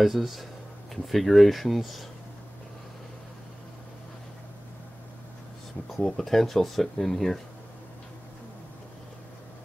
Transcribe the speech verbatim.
sizes, configurations, some cool potential sitting in here.